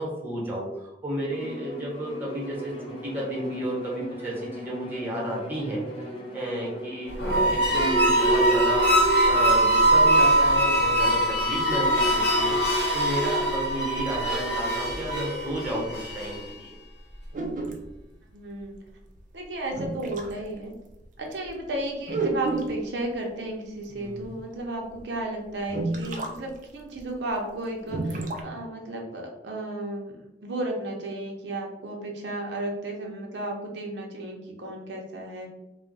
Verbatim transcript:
खो जाऊँ। और मेरे जब कभी जैसे छुट्टी का दिन भी और कभी कुछ ऐसी चीज़ें मुझे याद आती हैं अ, कि हाँ, जिससे मुझे बहुत ज़्यादा अ, गुस्सा भी आता है, बहुत ज़्यादा तकलीफ़ महसूस होती है, तो मेरा बस मैं यही रास्ता निकालता हूँ कि अब मैं सो जाऊँ कुछ टाइम के लिए। हुँ। देखिए, ऐसा तो होता ही है। अच्छा ये बताइए कि जब आप अपेक्षाएँ करते हैं किसी से तो मतलब आपको क्या लगता है कि मतलब किन चीज़ों का आपको एक अ, मतलब अ, वो रखना चाहिए कि आपको अपेक्षा रखते समय मतलब आपको देखना चाहिए कि कौन कैसा है?